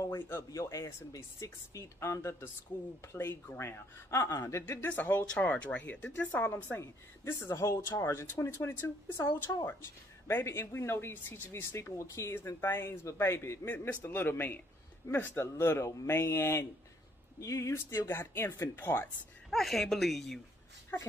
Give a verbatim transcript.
all the way up, your ass gonna be six feet under the school playground. Uh-uh. This a whole charge right here. This all I'm saying. This is a whole charge. In twenty twenty-two, it's a whole charge. Baby, and we know these teachers be sleeping with kids and things, but baby, Mister Little Man, Mister Little Man, you, you still got infant parts. I can't believe you.